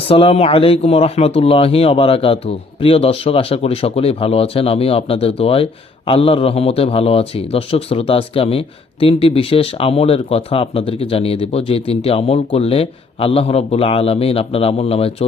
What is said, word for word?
আসসালামু আলাইকুম ওয়া রাহমাতুল্লাহি ওয়া বারাকাতুহু। প্রিয় দর্শক, আশা করি সকলেই ভালো আছেন। আমিও আপনাদের দোয়ায় আল্লাহর রহমতে ভালো আছি। দর্শক শ্রোতা, আজকে আমি তিনটি বিশেষ আমলের কথা আপনাদেরকে জানিয়ে দেব, যে তিনটি আমল করলে আল্লাহ রাব্বুল আলামিন আপনার আমল নামায়